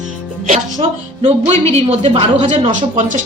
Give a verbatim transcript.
পাঁচশো নব্বই মিলির মধ্যে বারো হাজার নশো পঞ্চাশ